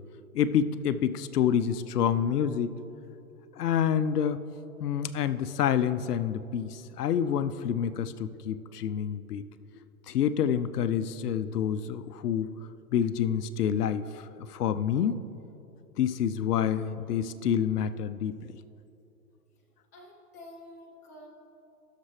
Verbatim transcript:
Epic, epic stories, strong music, and uh, mm, and the silence and the peace. I want filmmakers to keep dreaming big. Theater encouraged uh, those who big dreams stay alive. For me, this is why they still matter deeply. I think uh,